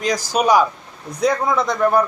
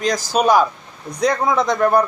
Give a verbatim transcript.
PS solar যে কোনোটাতে ব্যবহার